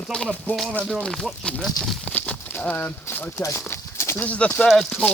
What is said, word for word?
I don't want to bore everyone who's watching this. Um, okay, so this is the third course.